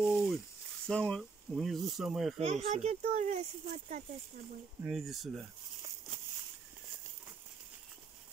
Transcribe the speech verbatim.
Ой, самое, внизу самое хорошее. Я хочу тоже сфоткаться с тобой. Иди сюда.